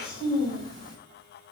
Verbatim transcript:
P